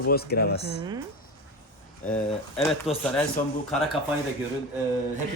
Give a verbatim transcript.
Vos grabas. Hı hı. Ee, evet dostlar, en son bu kara kafayı da görün. Ee, hep